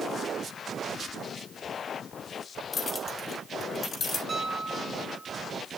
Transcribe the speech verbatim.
(no speech)